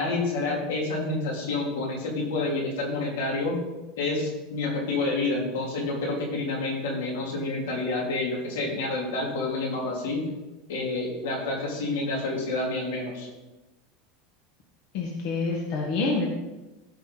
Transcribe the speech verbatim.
instalar esa sensación con ese tipo de bienestar monetario es mi objetivo de vida. Entonces yo creo que genuinamente, al menos en mi mentalidad de, yo qué sé, neandertal, podemos llamarlo así, eh, la plata sí me da felicidad bien menos. Es que está bien.